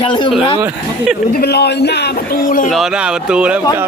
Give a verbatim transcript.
อย่าลืมนะผมจะไปรอหน้าประตูเลยรอหน้าประตูแล้ว